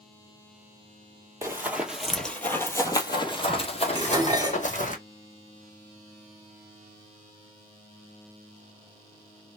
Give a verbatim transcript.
(no speech)